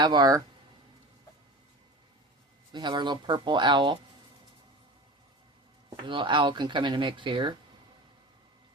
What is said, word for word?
have our we have our little purple owl. The little owl can come in the mix here.